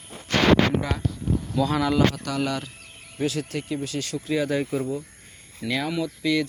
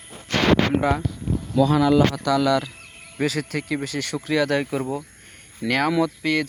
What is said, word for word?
আমরা মহান আল্লাহ তাআলার বেশি থেকে বেশি শুকরিয়া আদায় করব। নিয়ামত পেয়ে